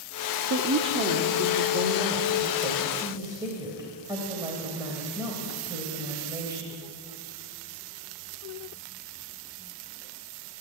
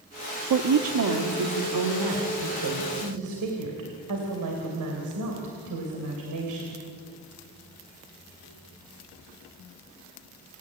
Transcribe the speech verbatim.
For each man who is organized and disfigured has the life of man not through imagination.